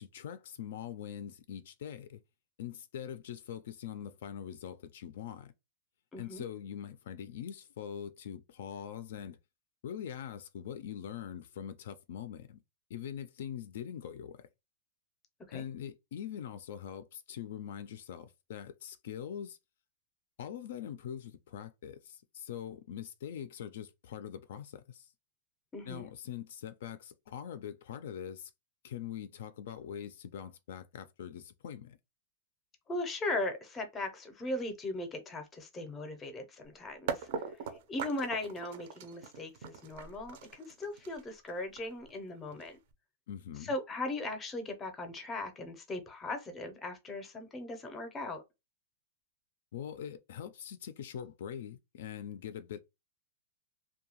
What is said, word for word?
to track small wins each day instead of just focusing on the final result that you want. And Mm-hmm. so you might find it useful to pause and really ask what you learned from a tough moment, even if things didn't go your way. Okay. And it even also helps to remind yourself that skills, all of that improves with practice. So mistakes are just part of the process. Now, Mm-hmm. since setbacks are a big part of this, can we talk about ways to bounce back after a disappointment? Well, sure, setbacks really do make it tough to stay motivated sometimes. Even when I know making mistakes is normal, it can still feel discouraging in the moment. Hmm. So, how do you actually get back on track and stay positive after something doesn't work out? Well, it helps to take a short break and get a bit